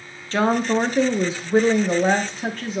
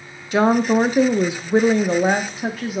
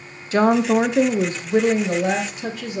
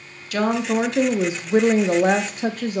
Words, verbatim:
John Thornton was whittling the last touches